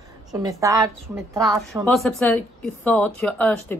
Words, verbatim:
Shumë i thartë, shumë i trashëm. Po sepse i thot që është i